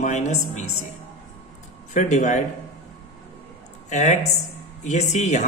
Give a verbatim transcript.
minus B C, फिर divide x, ये c यहाँ